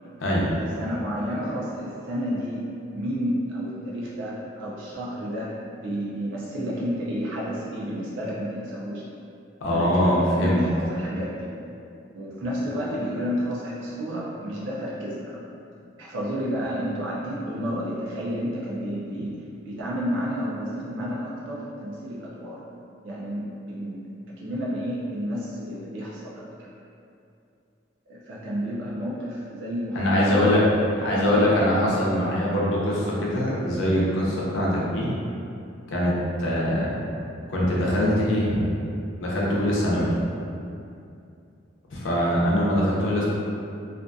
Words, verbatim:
أيوه. آآ سَنة معيّنة خلاص السَنة دي مين أو التاريخ ده أو الشهر ده بي بيمثّل لك أنت إيه، حدث إيه بالنسبة لك ما تنساهوش، آه، فكان فهمت. بتحفظ الحاجات دي، وفي نفس الوقت بيقولوا لنا أنتم خلاص حفظتوها مش ده تركيزنا بقى، احفظوا لي بقى أنتم عدّيتوا المَرّة دي، تخيّل أنت كان بي بي بيتعامل معانا أو بنستخدم معانا أكتر تمثيل الأدوار، يعني بن أكننا ن إيه، بنمثّل اللي بيحصل قبل كده. فكان بيبقى الموقف زي أنا عايز أقول لك محاكاة عايز أقول لك أنا حصل معايا برضه قصة كده زي القصة بتاعتك دي، كانت آه، كنت دخلت إيه، دخلت أولى ثانوي، فأنا أمّا دخلت أولى